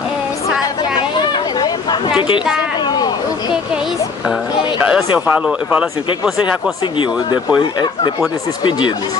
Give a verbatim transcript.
É, sabe, aí que que... o que que é isso? Ah, é... Assim, eu falo, eu falo assim, o que que você já conseguiu depois, depois desses pedidos?